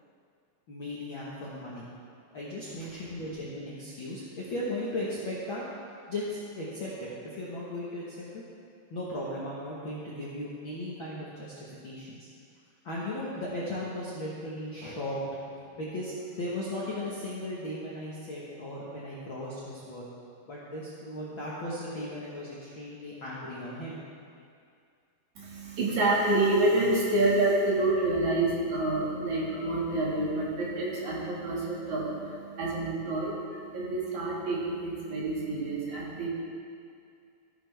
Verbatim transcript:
maniac for money. I just mentioned you a genuine excuse. If you're going to expect that, just accept it. If you're not going to accept it, no problem. I'm not going to give you any kind of justifications. And you know, the H R was literally shocked because there was not even a single day when I said or when I crossed his word. But this wa- that was the day when I was extremely angry on him. Exactly. When it's there that they don't realize uh, like what they are doing, but when it's one hundred percent uh, as an employee, then they start taking things very serious and they